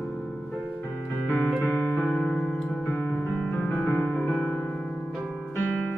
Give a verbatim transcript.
(no speech)